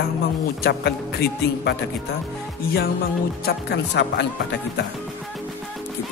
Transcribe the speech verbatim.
yang mengucapkan greeting pada kita, yang mengucapkan sapaan pada kita.